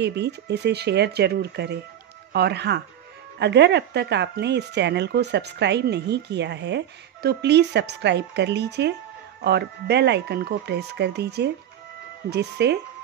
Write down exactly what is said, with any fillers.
के बीच इसे शेयर ज़रूर करें। और हाँ, अगर अब तक आपने इस चैनल को सब्सक्राइब नहीं किया है तो प्लीज़ सब्सक्राइब कर लीजिए और बेल आइकन को प्रेस कर दीजिए, जिससे